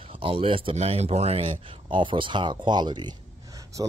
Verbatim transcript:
unless the name brand offers high quality. So